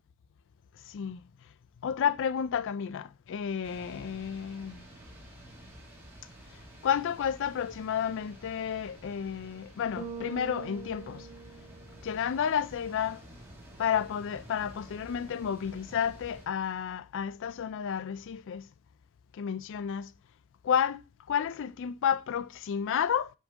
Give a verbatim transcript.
Sí. Otra pregunta, Camila. Eh, ¿Cuánto cuesta aproximadamente, eh, bueno, primero en tiempos, llegando a La Ceiba para poder, para posteriormente movilizarte a, a esta zona de arrecifes que mencionas? ¿Cuál, cuál es el tiempo aproximado